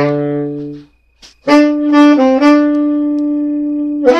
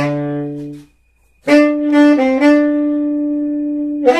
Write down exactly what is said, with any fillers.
(no speech)